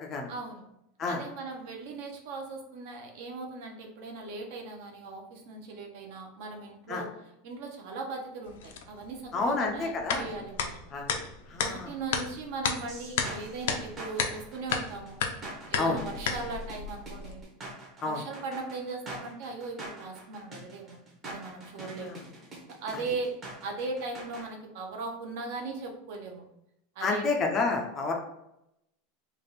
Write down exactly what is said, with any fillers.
చక్కగాను. అవును. ఆ! అది మనం వెళ్లి నేర్చుకోవాల్సొస్తుందా ఏమవుతుందంటే ఎప్పుడైనా లేట్ అయినా గాని, ఆఫీస్ నుంచి లేట్ అయినా, మనం ఇంట్లో, ఆ! ఇంట్లో చాలా బాధ్యతలుంటాయి. అవన్నీ అవును. అంతే సక్రమంగానే కదా! చేయాలి మనం. అది. ఆ! వాటి నుంచి మనం మళ్ళీ ఏదైనా ఇప్పుడు చూస్తూనే ఉంటాము. ఏదైనా అవును. వర్షాల టైం అనుకోండి. అవును. వర్షాలు పడినప్పుడు ఏం చేస్తామంటే, అయ్యో! ఇప్పుడు టాస్క్ మనం వెళ్ళలేము. అది మనం చూడలేము. అదే, అది. అదే టైంలో మనకి పవర్ ఆఫ్ ఉన్నా గాని చెప్పుకోలేము. అదే అంతే కదా! పవర్